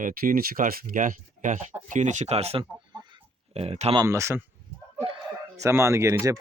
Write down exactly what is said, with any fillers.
E, tüyünü çıkarsın. Gel. Gel. Tüyünü çıkarsın. E, tamamlasın. Zamanı gelince